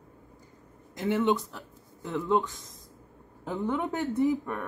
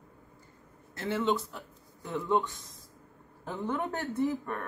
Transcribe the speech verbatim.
and it looks it looks a little bit deeper